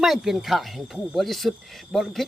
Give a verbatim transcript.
ไม่เป็นข่าแห่งผู้บริสุทธิ์บริพิษ